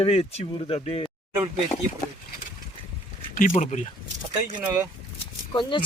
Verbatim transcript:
எச்சி ஊறுது அப்படியே. டீ போட போறியா? கொஞ்சம்